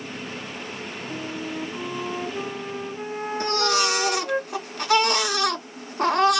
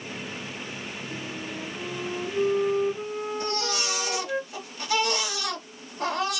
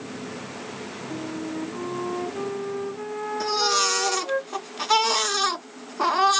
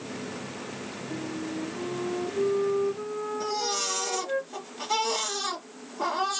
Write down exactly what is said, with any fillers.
(no speech)